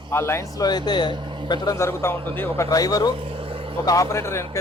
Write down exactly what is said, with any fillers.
ఆ లైన్స్లో అయితే పెట్టడం జరుగుతూ ఉంటుంది. ఒక డ్రైవరు, ఒక ఆపరేటర్ వెనక